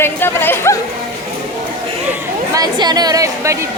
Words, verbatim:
kita mulai manusia nih orang badi